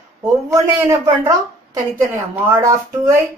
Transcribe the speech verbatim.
ஒவ்வொன்றும் என்ன பண்றோம், தனித்தனியா mod of two i